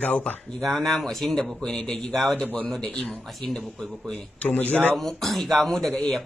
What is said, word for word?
Jigawa fa? Jigawa namu ashirin da bakwai ne, da Jigawa da Borno da Imo ashirin da bakwai bakwai ne. To mu je Jigawa mu daga iya